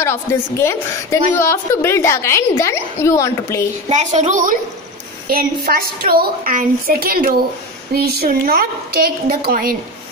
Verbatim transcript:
of this game, then One. you have to build again, then you want to play. There's a rule. In first row and second row, we should not take the coin.